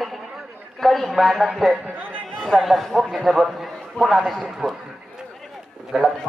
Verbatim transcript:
कड़ी मेहनत से संघर्षपूर्ण की जरूरत पुनः निश्चित हो गलत